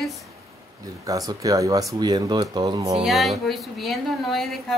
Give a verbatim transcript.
El caso que ahí va subiendo de todos modos. Sí, ahí voy subiendo, no he dejado